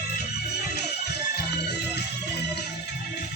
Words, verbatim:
(no speech)